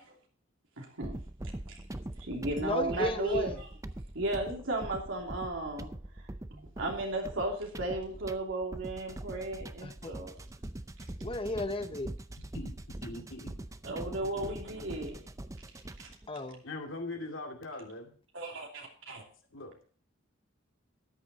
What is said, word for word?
She getting no, on that way. Yeah, you talking about some, um, I'm in the social savings club over there in Pratt and stuff. Where the hell that's it? Over there what we did. Oh. Amber, come get these out of the couch, baby. Look.